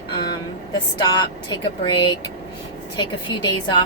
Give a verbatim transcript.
um, the stop, take a break, take a few days off